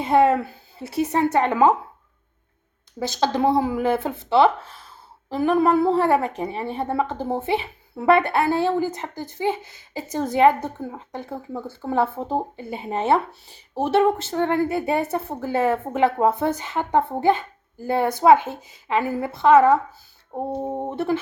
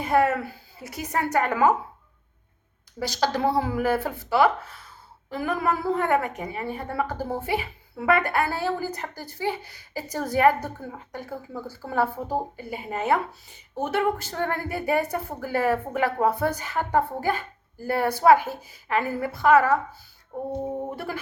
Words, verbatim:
الكيسان تاع الماء باش قدموهم في الفطور. نورمالمون هذا مكان يعني هذا ما قدموا فيه. من بعد انايا وليت حطيت فيه التوزيعات. دوك نحط لكم كما قلت لكم لا فوطو اللي هنايا. ودرك واش راني دايره فوق فوق لا كوافوز حاطه فوقه الصوالحي يعني المبخره. ودوك